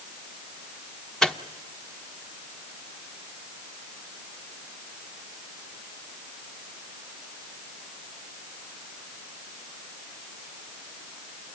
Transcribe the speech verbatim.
(no speech)